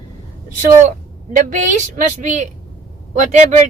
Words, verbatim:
So, the base must be whatever